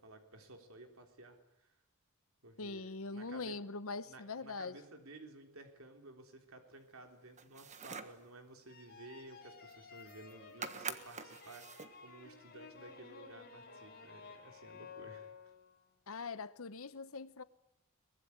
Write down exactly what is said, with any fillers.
falar que o pessoal só ia passear. Sim, eu não cabeça, lembro, mas na, verdade. Na cabeça deles, o intercâmbio é você ficar trancado dentro de uma sala, não é você viver o que as pessoas estão vivendo, não é você participar como um estudante daquele lugar participa. É assim, é loucura. Ah, era turismo sem fronteira.